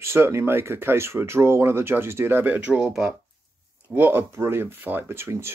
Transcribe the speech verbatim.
certainly make a case for a draw. One of the judges did have it a draw, but what a brilliant fight between two